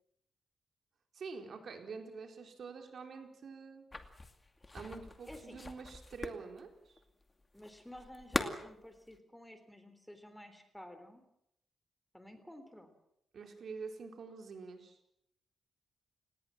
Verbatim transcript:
Sim, ok, dentro destas todas realmente há muito poucos assim, de uma estrela, mas... Mas se me arranjasse um parecido com este, mesmo que seja mais caro, também compro. Mas querias assim com luzinhas.